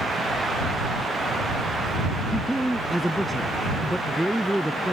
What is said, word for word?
He came as a butcher, but bravely the